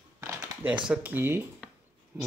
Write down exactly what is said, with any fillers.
dessa aqui,